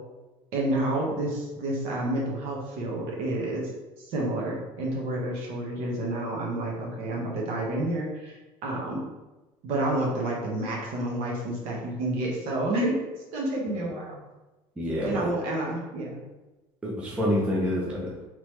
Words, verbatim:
And now this this, uh, mental health field is similar into where there's shortages, and now I'm like, "Okay, I'm about to dive in here." Um, but I want the, like, the maximum license that you can get, so it's gonna take me a while. Yeah, And I but want and I yeah. the was funny thing is, I